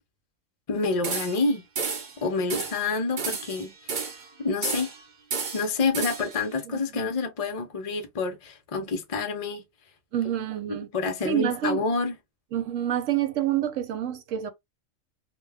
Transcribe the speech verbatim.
me lo gané o me lo está dando porque, no sé, no sé, o sea, por tantas cosas que a uno se le pueden ocurrir, por conquistarme, Ujú, ujú. por Sí, hacerme un más en, favor. ujú, más en este mundo que somos, que so-